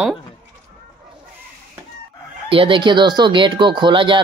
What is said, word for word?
यह देखिए दोस्तों, गेट को खोला जा